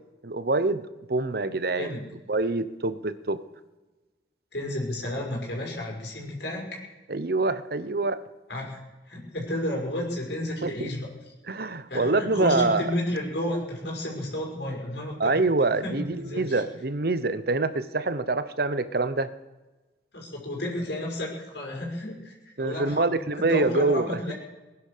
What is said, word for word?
الأبيض بوم يا جدعان، جامد. الأبيض توب التوب. تنزل بسلامك يا باشا على البسين بتاعك. أيوه أيوه. تضرب غطس تنزل تعيش بقى. والله يا ابني خش ميتين بقى. متر لجوه انت في نفس مستوى الميه، انما التجمع أيوه، التاني دي ما دي الميزة، بتنزلش. دي الميزة، أنت هنا في الساحل ما تعرفش تعمل الكلام ده. بس خطوتين بتلاقي نفسك في الله في المياه يرحمه، الإقليمية تعوم جوه. جنب الرمله.